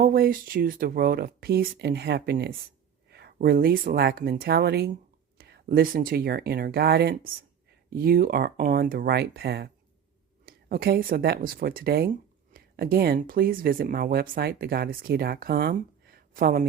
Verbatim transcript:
Always choose the road of peace and happiness. Release lack mentality. Listen to your inner guidance. You are on the right path. Okay, so that was for today. Again, please visit my website, the goddess key dot com. Follow me